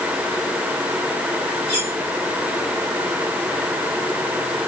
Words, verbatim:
(no speech)